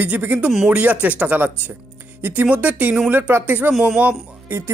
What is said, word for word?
BJP কিন্তু মরিয়া চেষ্টা চালাচ্ছে। ইতিমধ্যে তৃণমূলের প্রার্থী হিসেবে